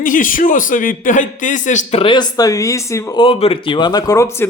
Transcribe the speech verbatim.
Нічого собі, п'ять тисяч триста вісім обертів, а на коробці